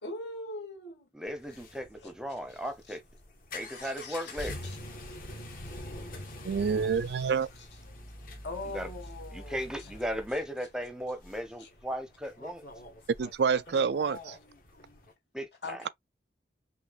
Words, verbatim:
Ooh. Leslie do technical drawing, architecture. Ain't this how this works, Leslie? Yeah. Oh. You gotta, you can't get, you gotta measure that thing more. Measure twice, cut once. Measure twice, cut once. Big time.